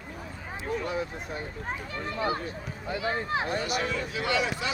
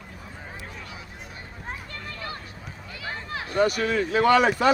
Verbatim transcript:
Ahora sí, le igual a Alex.